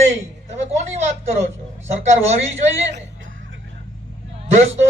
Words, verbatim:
તમે કોની વાત કરો છો? સરકાર હોવી જોઈએ ને દોસ્તો.